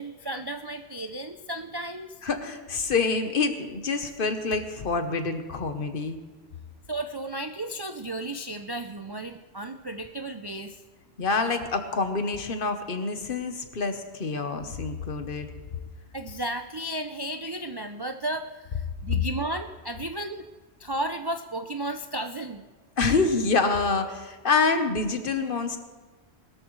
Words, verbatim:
in front of my parents sometimes. Same, it just felt like forbidden comedy. So true, nineties shows really shaped our humor in unpredictable ways. Yeah, like a combination of innocence plus chaos included. Exactly, and hey, do you remember the Digimon? Everyone thought it was Pokemon's cousin. Yeah, and digital monsters.